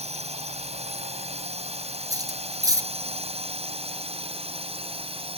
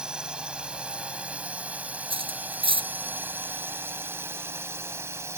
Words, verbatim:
(no speech)